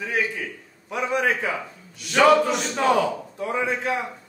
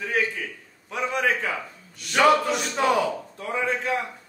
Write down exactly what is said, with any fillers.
Tri rieky. Prvá rieka. Žltožito. Ktorá rieka?